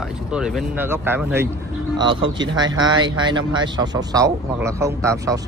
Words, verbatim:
Chúng tôi để bên góc trái màn hình uh, không chín hai hai hai năm hai sáu sáu sáu hoặc là không tám sáu sáu